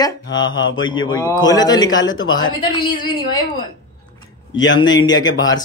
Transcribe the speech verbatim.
हाँ हाँ वही है वही, खोले तो निकाले तो बाहर। अभी तो रिलीज भी नहीं हुआ ये फोन। ये हमने इंडिया के बाहर